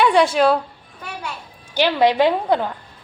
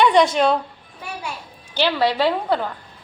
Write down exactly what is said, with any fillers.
ક્યાં જશો? Bye bye. કેમ બાય બાય? શું કરવા?